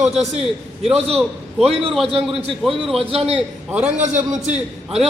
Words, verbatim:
వచ్చేసి ఈరోజు కోహినూర్ వజ్రం గురించి కోహినూర్ వజ్రాన్ని ఔరంగజేబ్ నుంచి అరే